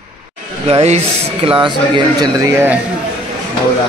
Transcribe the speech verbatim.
Guys class में game चल रही है।